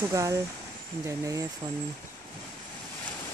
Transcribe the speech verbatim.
Portugal, in der Nähe von